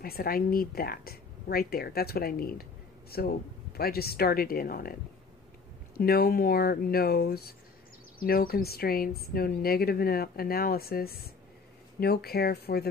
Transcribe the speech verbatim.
I said, I need that right there. That's what I need. So I just started in on it. No more no's, no constraints, no negative ana- analysis, no care for the